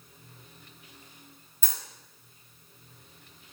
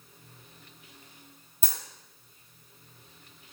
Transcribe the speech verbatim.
(no speech)